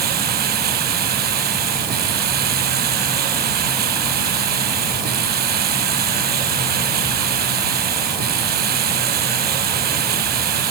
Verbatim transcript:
(no speech)